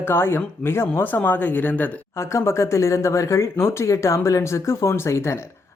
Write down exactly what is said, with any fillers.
காயம் மிக மோசமாக இருந்தது. அக்கம் பக்கத்தில் இருந்தவர்கள் நூற்றி எட்டு ஆம்புலன்ஸுக்கு போன் செய்தனர்.